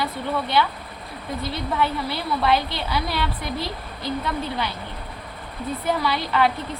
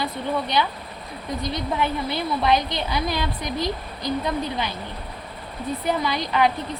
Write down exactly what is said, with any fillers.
शुरू हो गया तो जीवित भाई हमें मोबाइल के अन्य ऐप से भी इनकम दिलवाएंगे, जिससे हमारी आर्थिक